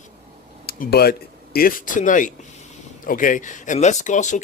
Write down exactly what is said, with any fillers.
But if tonight, okay, and let's also